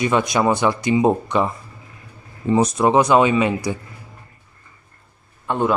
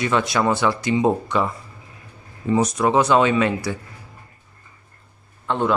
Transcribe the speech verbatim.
Ci facciamo saltimbocca. Vi mostro cosa ho in mente. Allora,